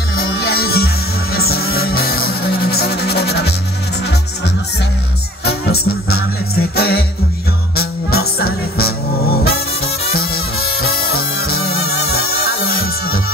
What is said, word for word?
Los culpables de que tú y yo nos alejemos.